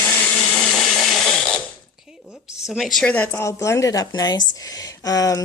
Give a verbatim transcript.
Okay, whoops. So make sure that's all blended up nice. Um,